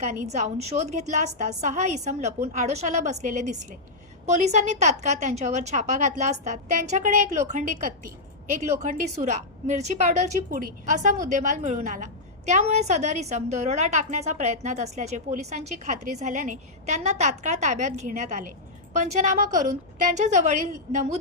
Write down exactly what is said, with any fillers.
पथकाने जाऊन शोध घेतला असता सहा इसम लपून आडोशाला बसलेले दिसले। पोलिसांनी तात्काळ त्यांच्यावर छापा घातला असता त्यांच्याकडे एक लोखंडी कत्ती, एक लोखंडी सुरा, मिरची पावडरची पुडी असा मुद्देमाल मिळून आला। त्यामुळे सदर इसम दरोडा टाकण्याचा प्रयत्नात असल्याचे पोलिसांची खात्री झाल्याने त्यांना तात्काळ ताब्यात घेण्यात आले। पंचनामा करून त्यांच्या जवळील नमूद